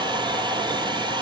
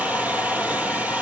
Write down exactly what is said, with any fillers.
(no speech)